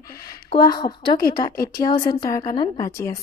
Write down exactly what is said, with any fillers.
কোৱা শব্দকেইটা এতিয়াও যেন তাৰ কাণত বাজি আছে